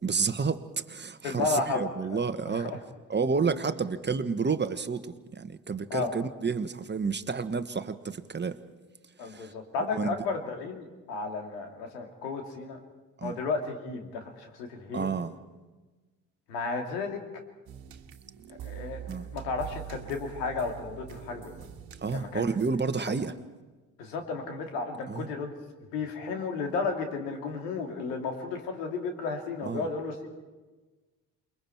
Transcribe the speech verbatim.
بالضبط، الملعب حرفيًا حواليه. والله آه، هو باقول لك حتى بيتكلم بربع صوته، يعني كان اه بيتكلم كأنه اه بيهمس حرفيًا، مش تعب نفسه حتى في الكلام. آه، بالظبط. عندك وانت اكبر دليل على ان مثلا قوة سينا، هو اه دلوقتي هيل دخل في شخصية الهيل. اه مع ذلك آه، ما تعرفش تكذبه في حاجة او تمضده في حاجة. لما اه هو اللي كان بيقول برضه حقيقة. بالظبط لما كان بيطلع قدام اه كودي رودز بيفحموا لدرجة ان الجمهور اللي المفروض الفترة دي بيكره سينا اه وبيقعد يقول له